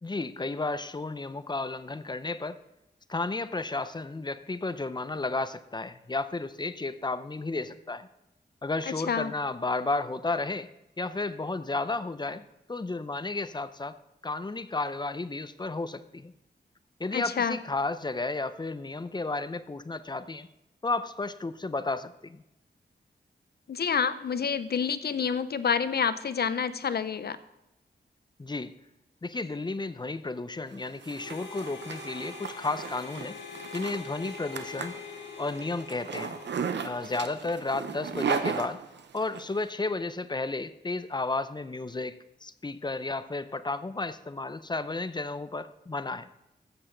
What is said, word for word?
जी, कई बार शोर नियमों का उल्लंघन करने पर स्थानीय प्रशासन व्यक्ति पर जुर्माना लगा सकता है या फिर उसे चेतावनी भी दे सकता है। अगर शोर अच्छा। करना बार बार होता रहे या फिर बहुत ज्यादा हो जाए तो जुर्माने के साथ साथ कानूनी कार्यवाही भी उस पर हो सकती है। यदि आप अच्छा। किसी खास जगह या फिर नियम के बारे में पूछना चाहती हैं तो आप स्पष्ट रूप से बता सकती हैं। जी हाँ, मुझे दिल्ली के नियमों के बारे में आपसे जानना अच्छा लगेगा। जी, देखिए दिल्ली में ध्वनि प्रदूषण यानी कि शोर को रोकने के लिए कुछ खास कानून हैं जिन्हें ध्वनि प्रदूषण और नियम कहते हैं। अ, ज़्यादातर रात दस बजे के बाद और सुबह छः बजे से पहले तेज़ आवाज़ में म्यूज़िक, स्पीकर या फिर पटाखों का इस्तेमाल सार्वजनिक जगहों पर मना है।